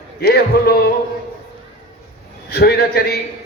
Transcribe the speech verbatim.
এ হলো স্বৈরাচারী